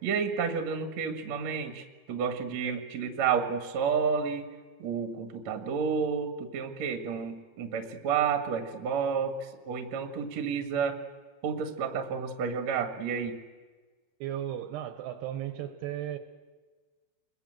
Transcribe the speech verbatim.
E aí, tá jogando o que ultimamente? Tu gosta de utilizar o console, o computador? Tu tem o quê? Tem um, um P S quatro, Xbox? Ou então tu utiliza outras plataformas para jogar? E aí? Eu, não, atu- atualmente eu tenho